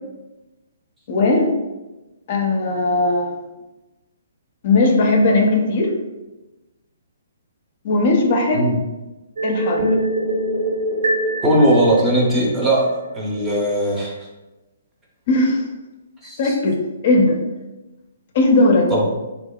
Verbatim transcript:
و آه مش بحب انام كتير، ومش بحب مم. الحر. كله غلط لان انت لا ال... ركز، اهدى اهدى وركز. طب